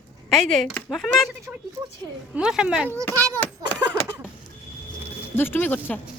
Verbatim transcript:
এই যে মোহাম্মদ মোহাম্মদ দুষ্টুমি করছে।